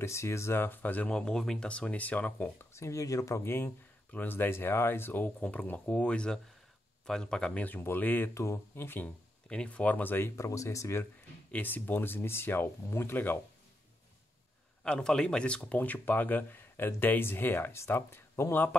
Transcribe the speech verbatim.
precisa fazer uma movimentação inicial na conta. Você envia o dinheiro para alguém, pelo menos dez reais, ou compra alguma coisa, faz um pagamento de um boleto, enfim, N formas aí para você receber esse bônus inicial. Muito legal. Ah, não falei, mas esse cupom te paga é, dez reais, tá? Vamos lá para